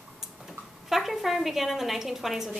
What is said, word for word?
Factory farming began in the nineteen twenties with the